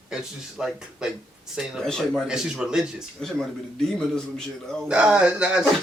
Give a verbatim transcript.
And she's like, like saying that, like, and she's religious. That shit might have been a demon or some shit. Oh, nah, nah, she